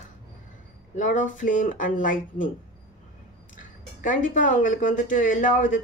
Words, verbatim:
Lord of Flame and Lightning. கண்டிப்பா உங்களுக்கு வந்துட்டு எல்லா வித